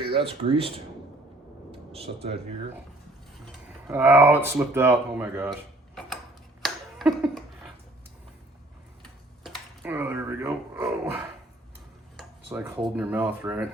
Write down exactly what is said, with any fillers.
Okay, that's greased. Set that here. Oh, it slipped out. Oh my gosh. Oh, there we go. Oh, it's like holding your mouth, right?